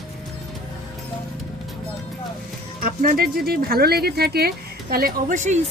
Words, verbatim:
আপনাদের যদি ভালো লেগে থাকে তাহলে অবশ্যই